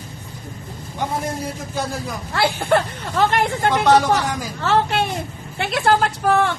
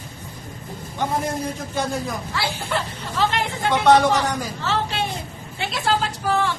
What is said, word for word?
Ma'am, ano yung YouTube channel nyo? Ay, okay, sasabihin ko po. Ipapalo ka namin. Okay. Thank you so much po.